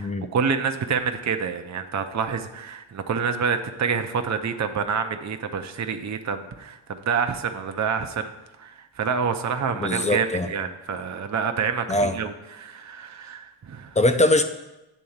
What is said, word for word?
مم. وكل الناس بتعمل كده. يعني انت هتلاحظ ان كل الناس بدأت تتجه الفترة دي، طب انا اعمل ايه، طب اشتري ايه، طب طب ده احسن ولا ده احسن. فلا هو صراحة مجال بالظبط جامد اه. يعني، فلا ادعمك فيه اه. أوي. طب انت مش